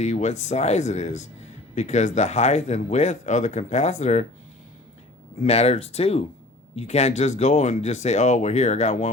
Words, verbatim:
see what size it is, because the height and width of the capacitor matters too. You can't just go and just say, oh, well, here, I got one